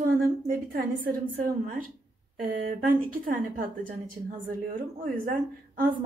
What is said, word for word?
Soğanım ve bir tane sarımsağım var. Ben iki tane patlıcan için hazırlıyorum. O yüzden az